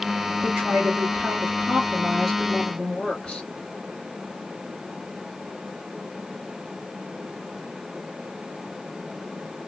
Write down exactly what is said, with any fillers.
We tried every kind of compromise, but none of them works.